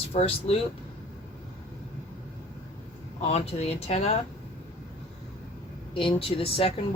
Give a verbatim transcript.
first loop onto the antenna, into the second